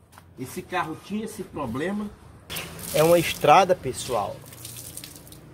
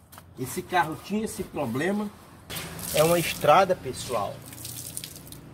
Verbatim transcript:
Esse carro tinha esse problema. É uma estrada, pessoal.